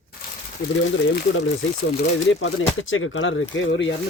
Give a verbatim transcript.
இப்படி வந்துடும். M two double size வந்துடும். இதுலேயே பார்த்தோன்னா எக்கச்சக்க கலர் இருக்குது. ஒரு இரநூத்தி